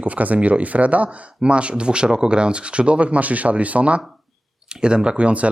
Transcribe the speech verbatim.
Casemiro i Freda, masz dwóch szeroko grających skrzydłowych, masz Richarlisona, jeden brakujący